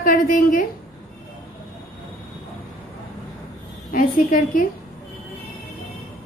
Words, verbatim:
कर देंगे ऐसे करके।